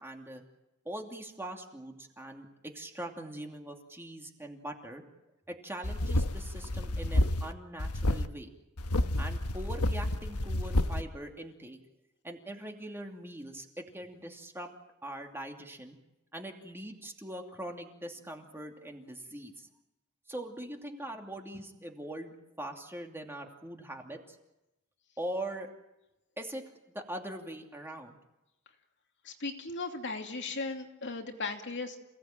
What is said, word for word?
And uh, all these fast foods and extra consuming of cheese and butter, it challenges the system in an unnatural way. And overreacting toward fiber intake and irregular meals, it can disrupt our digestion and it leads to a chronic discomfort and disease. So, do you think our bodies evolved faster than our food habits, or is it the other way around? Speaking of digestion, uh, the pancreas